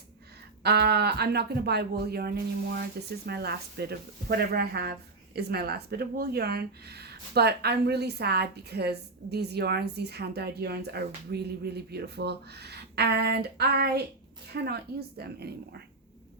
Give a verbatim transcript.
Uh, I'm not going to buy wool yarn anymore. This is my last bit of, whatever I have is my last bit of wool yarn. But I'm really sad because these yarns, these hand-dyed yarns are really, really beautiful. And I cannot use them anymore.